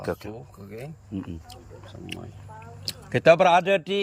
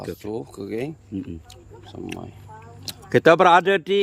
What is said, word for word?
Satu, oke. Okay. Mm -mm. Semua. Kita berada di